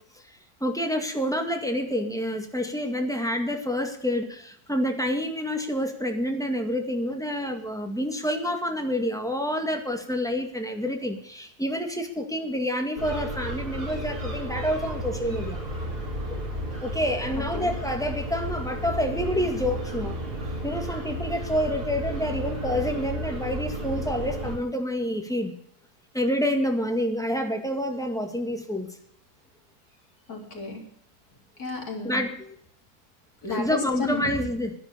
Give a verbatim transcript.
Okay, they've showed off like anything, yeah, especially when they had their first kid. From the time you know she was pregnant and everything, you know, they have uh, been showing off on the media all their personal life and everything. Even if she's cooking biryani for her family members, they are putting that also on social media. Okay, and now Okay. they've they become a butt of everybody's jokes now. You know, some people get so irritated they are even cursing them that why these fools always come onto my feed every day in the morning. I have better work than watching these fools. Okay. Yeah, That and that's that a is such an compromise.